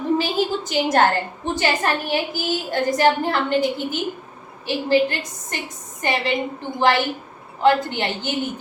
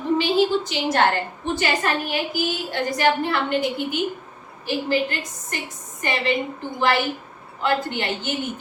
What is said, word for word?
में ही कुछ चेंज आ रहा है, कुछ ऐसा नहीं है कि जैसे अपने हमने देखी थी एक मैट्रिक्स सिक्स सेवन टू आई और थ्री आई, ये ली